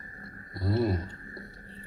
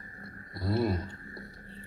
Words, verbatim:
Mm.